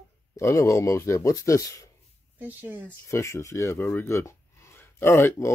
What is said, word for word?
I know Elmo's there. What's this? Fishes. Fishes, yeah, very good. All right, well.